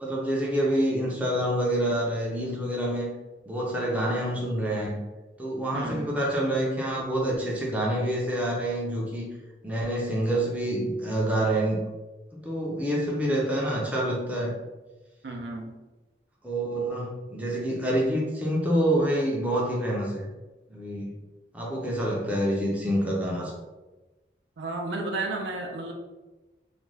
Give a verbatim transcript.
मतलब जैसे कि अभी इंस्टाग्राम वगैरह आ रहा है, रील्स वगैरह में बहुत सारे गाने हम सुन रहे हैं, तो वहाँ से भी हम्म। पता चल रहा है कि हाँ बहुत अच्छे अच्छे गाने भी ऐसे आ रहे हैं जो कि नए नए सिंगर्स भी अ, गा रहे हैं। तो ये सब भी रहता है ना, अच्छा लगता है। हम्म। और जैसे कि अरिजीत सिंह तो भाई बहुत ही फेमस है अभी। आपको कैसा लगता है अरिजीत सिंह का गाना सब? हाँ, मैंने बताया ना, मैं मतलब